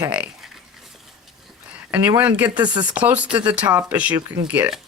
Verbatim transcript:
Okay. And you want to get this as close to the top as you can get it.